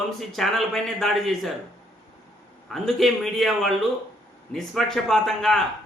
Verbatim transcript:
Vamsi channel పైనే దాడి చేశారు. అందుకే మీడియా వాళ్ళు నిష్పక్షపాతంగా